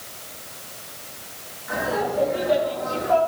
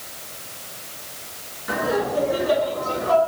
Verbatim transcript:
(no speech)